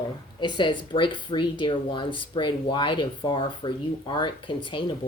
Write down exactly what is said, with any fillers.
It says, break free, dear one, spread wide and far, for you aren't containable.